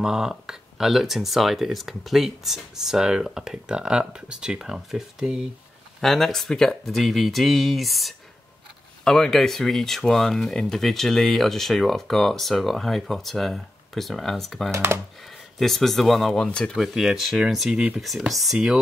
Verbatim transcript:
mark. I looked inside, it is complete, so I picked that up. It was two pounds fifty. And next we get the D V Ds. I won't go through each one individually, I'll just show you what I've got. So I've got Harry Potter, Prisoner of Azkaban. This was the one I wanted with the Ed Sheeran C D because it was sealed.